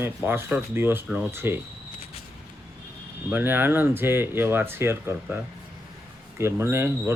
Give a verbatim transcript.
પાસઠ દિવસનો છે. મને આનંદ છે એ વાત શેર કરતા કે મને